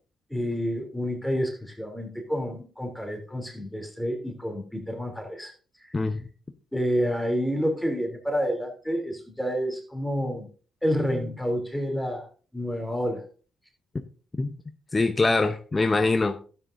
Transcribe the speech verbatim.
eh, única y exclusivamente con, con Khaled, con Silvestre y con Peter Manjarres. Mm. Eh, ahí lo que viene para adelante, eso ya es como el reencauche de la nueva ola. Sí, claro, me imagino.